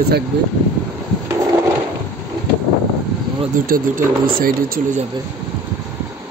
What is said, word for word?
থাকবে, আমরা দুটো দুটো দুই সাইডে চলে যাবে।